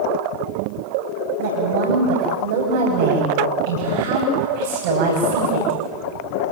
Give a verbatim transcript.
Let one with a flow my way and hide crystallize secret.